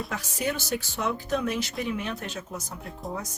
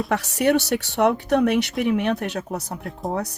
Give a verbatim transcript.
parceiro sexual que também experimenta a ejaculação precoce.